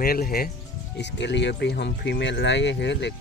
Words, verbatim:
Mail है, इसके लिए भी हम फीमेल लाए हैं।